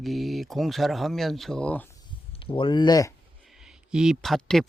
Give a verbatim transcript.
이 공사를 하면서 원래 이 밭에